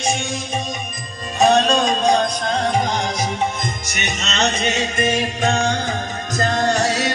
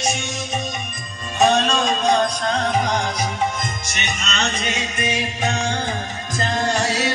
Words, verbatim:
ভালোবাসা ভাসি সে আজেতে প্রাণ চায়